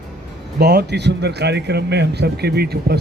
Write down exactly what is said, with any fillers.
बहुत ही सुंदर कार्यक्रम में हम सबके बीच उपस्थित